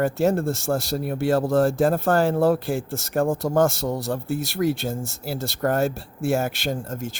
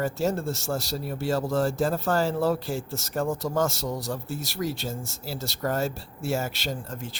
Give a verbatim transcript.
At the end of this lesson, you'll be able to identify and locate the skeletal muscles of these regions and describe the action of each